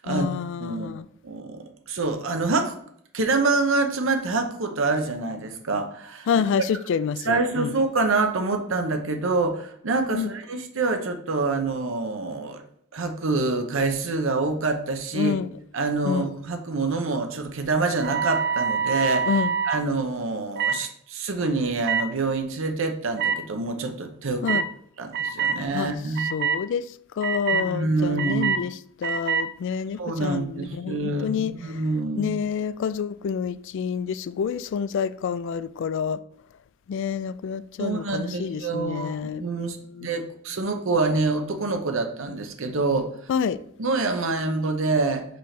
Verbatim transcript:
あの、あそう、あの、吐く、毛玉が詰まって吐くことあるじゃないですか。あ、はいはい、しょっちゅうあります。最初そうん。うかなと思ったんだけど、なんかそれうん。にしてはちょっとあの、吐く回数が多かったし、うん。あの、うん。吐くものもちょっと毛玉じゃなかったので、うん。あの、しすぐにあの病院連れてったんだけど、もうちょっと手遅れだはい。ったんですよあ、ね。そうですか。う残念でん、した。ね、猫そうちゃん、なんです。本当うにん、ね、家族の一員ですごい存在感があるから、ね、亡くなっちゃうのそうなんで悲しいですすよ。ね。うん、で、その子はね、男の子だったんですけど、はい。すごい甘えん坊で、